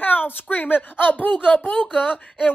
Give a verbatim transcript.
house screaming a booga booga and